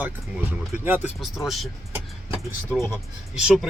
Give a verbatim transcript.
Так, можемо піднятися построжче, більш строго. І що